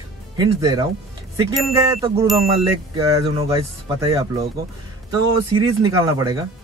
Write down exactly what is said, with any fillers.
Hints दे रहा हूँ। सिक्किम गए तो गुरुदोंगमा लेक, यू नो गाइस, पता ही आप लोगों को, तो सीरीज निकालना पड़ेगा।